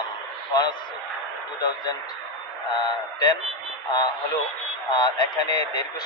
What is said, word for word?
first two thousand ten হলো এখানে দীর্ঘ